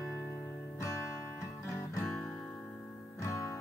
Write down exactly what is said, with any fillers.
(no speech)